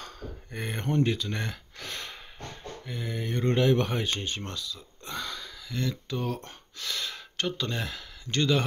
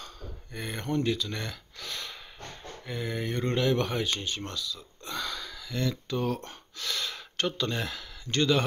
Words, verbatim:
えー、本日ね、えー、夜ライブ配信します。えー、っと、ちょっとね、ジュダ